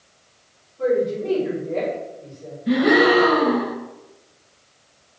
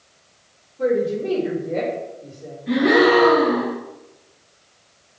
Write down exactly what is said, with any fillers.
"Where did you meet her, Dick?" he said.